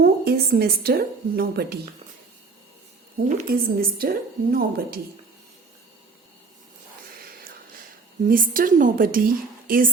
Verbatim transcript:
Who is Mister Nobody? Who is Mister Nobody? Mister Nobody is